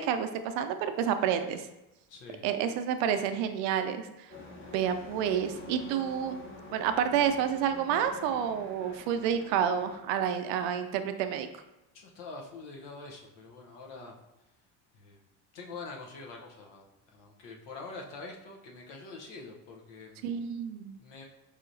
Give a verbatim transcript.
que algo esté pasando, pero pues aprendes. Sí. E- Esas me parecen geniales. Vea pues, ¿y tú, bueno, aparte de eso, haces algo más o full dedicado a la in- a intérprete médico? Yo estaba full dedicado a eso, pero bueno, ahora eh, tengo ganas de conseguir otra cosa, a- aunque por ahora está esto que me cayó del cielo, porque Sí. me